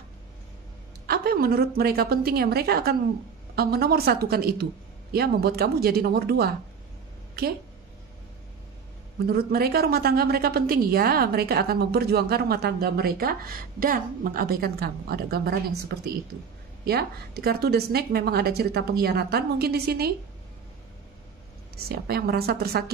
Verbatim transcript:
apa yang menurut mereka penting, ya mereka akan uh, menomorsatukan itu, ya, membuat kamu jadi nomor dua. Oke? Okay? Menurut mereka rumah tangga mereka penting, ya, mereka akan memperjuangkan rumah tangga mereka dan mengabaikan kamu. Ada gambaran yang seperti itu, ya. Di kartu The Snake memang ada cerita pengkhianatan mungkin di sini. Siapa yang merasa tersakiti?